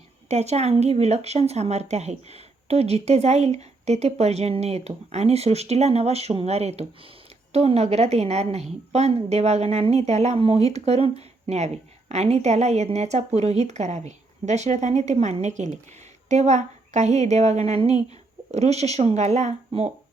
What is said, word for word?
त्याच्या अंगी विलक्षण सामर्थ्य आहे. तो जिथे जाईल तेथे पर्जन्य येतो आणि सृष्टीला नवा शृंगार येतो. तो नगरात येणार नाही, पण देवागणांनी त्याला मोहित करून न्यावे आणि त्याला यज्ञाचा पुरोहित करावे. दशरथाने ते मान्य केले. तेव्हा काही देवागणांनी ऋषशृंगाला मो